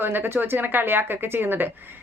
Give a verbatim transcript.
എന്നൊക്കെ ചോദിച്ച് ഇങ്ങനെ കളിയാക്കൊക്കെ ചെയ്യുന്നുണ്ട്.